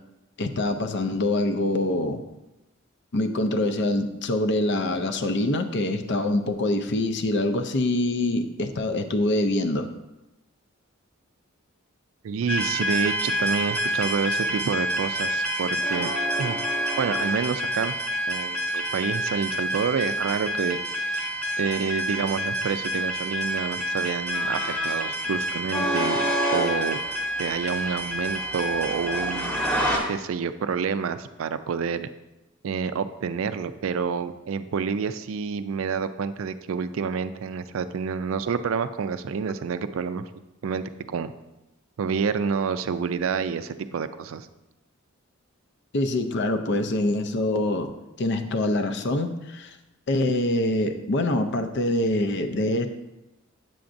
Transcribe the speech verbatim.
estaba pasando algo muy controversial sobre la gasolina, que estaba un poco difícil, algo así esta- estuve viendo. Y sí, de hecho también he escuchado de ese tipo de cosas, porque, bueno, al menos acá en mi país, El Salvador, es raro que, eh, digamos, los precios de gasolina se vean afectados bruscamente o que haya un aumento o un, qué sé yo, problemas para poder eh, obtenerlo. Pero en Bolivia sí me he dado cuenta de que últimamente han estado teniendo no solo problemas con gasolina, sino que problemas prácticamente que con gobierno, seguridad y ese tipo de cosas. Sí, sí, claro, pues en eso tienes toda la razón. Eh, bueno, aparte de, de